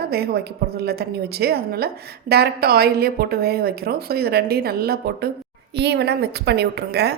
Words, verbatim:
வேக வைக்க போகிறது இல்லை தண்ணி வச்சு. அதனால் டேரெக்டாக ஆயிலே போட்டு வேக வைக்கிறோம். ஸோ இது ரெண்டையும் நல்லா போட்டு ஈவனாக மிக்ஸ் பண்ணி விட்ருங்க.